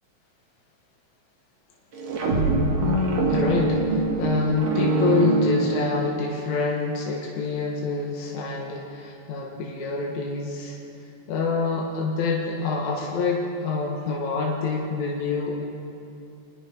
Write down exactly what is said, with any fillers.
Right. Um, people just have different experiences and uh, priorities uh, that uh, affect uh, what they believe